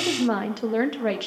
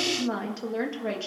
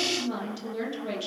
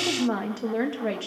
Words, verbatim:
of mind to learn to write